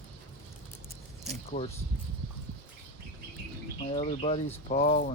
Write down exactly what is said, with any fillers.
And of course, my other buddies, Paul and